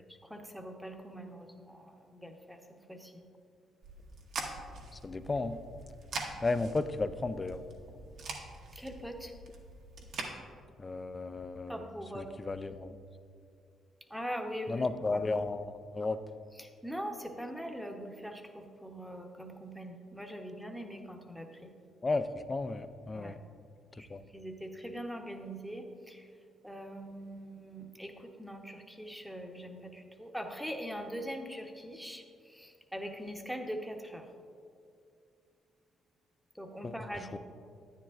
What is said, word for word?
Je crois que ça vaut pas le coup malheureusement de le faire cette fois-ci. Ça dépend. Hein. Ouais, mon pote qui va le prendre d'ailleurs. Quel pote? euh, ah, pour, Celui euh... qui va aller en... Ah oui, oui. Non, non, pour aller en Europe. Non, c'est pas mal de le faire, je trouve, pour, euh, comme compagnie. Moi, j'avais bien aimé quand on l'a pris. Ouais, franchement, ouais. ouais, ouais. Je trouve qu'ils étaient très bien organisés. Euh, écoute, non, Turkish, euh, j'aime pas du tout. Après, il y a un deuxième Turkish avec une escale de quatre heures. Donc, on part à